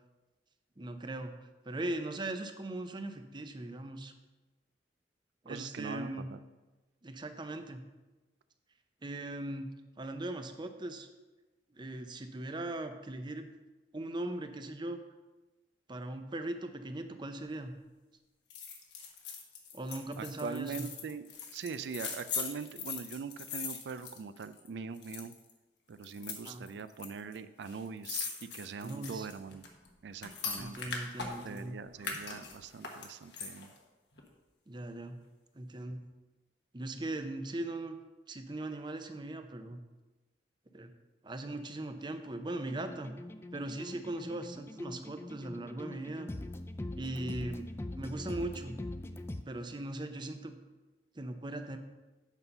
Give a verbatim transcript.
no creo. Pero eh, no sé, eso es como un sueño ficticio, digamos. Cosas que Este, no van a pasar. exactamente. Em, hablando de mascotas, eh, si tuviera que elegir un nombre, qué sé yo, para un perrito pequeñito, ¿cuál sería? ¿O nunca he pensado en eso? Actualmente, sí, sí, a- actualmente, bueno, yo nunca he tenido un perro como tal, mío, mío, pero sí me Ah, gustaría ponerle Anubis y que sea un Anubis. Doberman. Exactamente. Entiendo, entiendo, Se entiendo. vería, se vería bastante, bastante bien. Ya, ya, entiendo. Yo es que sí, no, no, sí he tenido animales en mi vida, pero eh, hace muchísimo tiempo. Bueno, mi gata, pero sí, sí he conocido bastantes mascotas a lo largo de mi vida y me gustan mucho, pero sí, no sé, yo siento que no podría tener.